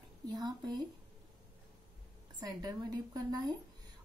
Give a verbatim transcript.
यहाँ पे सेंटर में डिप करना है